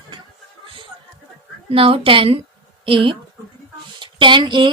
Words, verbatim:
Now ten A. ten A